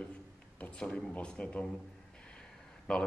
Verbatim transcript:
Po celém vlastně tom